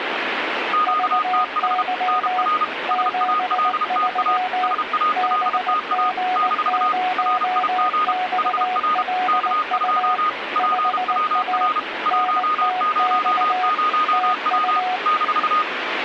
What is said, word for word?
(no speech)